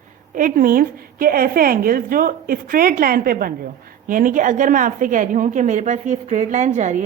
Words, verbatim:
it means कि ऐसे angles जो स्ट्रेट लाइन पे बन रहे हो, यानी कि अगर मैं आपसे कह रही हूँ कि मेरे पास ये स्ट्रेट लाइन जा रही है